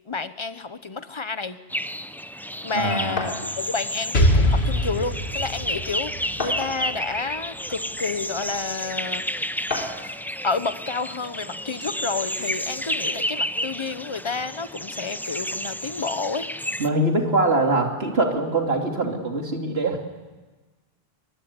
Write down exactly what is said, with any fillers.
Bạn An học ở trường Bách Khoa này, mà à. một bạn An học chung trường luôn. Thế là An nghĩ kiểu người ta đã cực kỳ gọi là ở bậc cao hơn về mặt tri thức rồi, thì An cứ nghĩ là cái mặt tư duy của người ta nó cũng sẽ kiểu phần nào tiến bộ ấy. Mà hình như Bách Khoa là làm kỹ thuật, con cái kỹ thuật lại có cái suy nghĩ đấy à?